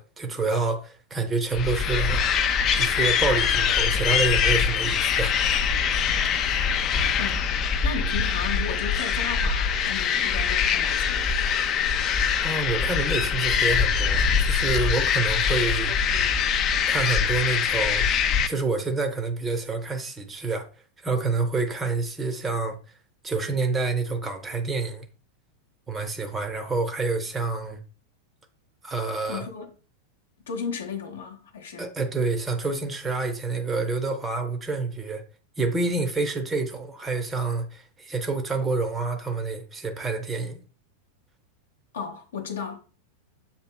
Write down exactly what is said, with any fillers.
就主要感觉全部都是一些暴力镜头，其他的也没有什么意思。嗯，那你平常如果就在家的话，那你一般都是看哪些？啊，我看的类型其实也很多，就是我可能会看很多那种，就是我现在可能比较喜欢看喜剧啊，然后可能会看一些像九十年代那种港台电影，我蛮喜欢，然后还有像呃。比如说周星驰那种吗？还是呃呃，对，像周星驰啊，以前那个刘德华、吴镇宇，也不一定非是这种，还有像一些周张国荣啊，他们那些拍的电影。哦，我知道，